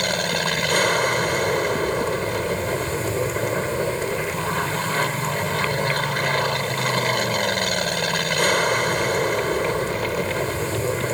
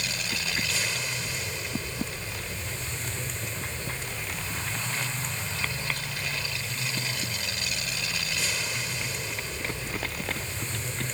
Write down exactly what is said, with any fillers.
(no speech)